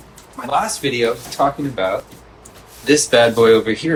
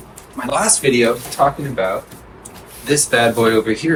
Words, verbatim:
my last video talking about this bad boy over here.